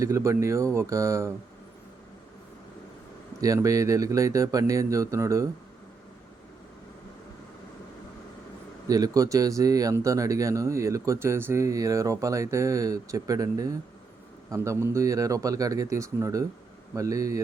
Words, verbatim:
ఎలుకలు పండియో ఒక ఎనభై ఐదు ఎలుకలు అయితే పండి అని చెబుతున్నాడు. ఎలుక వచ్చేసి ఎంత అని అడిగాను. ఎలుక వచ్చేసి ఇరవై రూపాయలు అయితే చెప్పాడండి. అంతకుముందు ఇరవై రూపాయలకి అడిగే తీసుకున్నాడు. మళ్ళీ